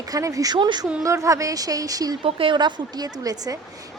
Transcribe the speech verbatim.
এখানে ভীষণ সুন্দরভাবে সেই শিল্পকে ওরা ফুটিয়ে তুলেছে।